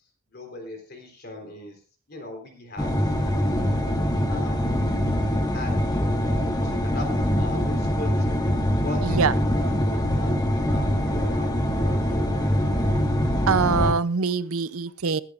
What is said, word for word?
Globalization is, you know, we have to um, adapt adapt to its culture. What do you Yeah. think? Uh, maybe eating